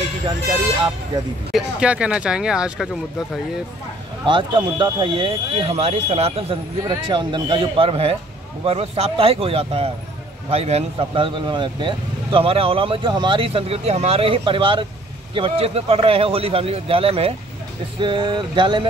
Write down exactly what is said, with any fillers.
की जानकारी आप दे दीजिए। क्या कहना चाहेंगे आज का जो मुद्दा था ये? आज का मुद्दा था ये कि हमारी सनातन संस्कृति में रक्षाबंधन का जो पर्व है वो पर्व साप्ताहिक हो जाता है, भाई बहन साप्ताहिक मनाते हैं। तो हमारे आंवला में जो हमारी संस्कृति, हमारे ही परिवार के बच्चे इसमें पढ़ रहे हैं होली फैमिली विद्यालय में, इस विद्यालय में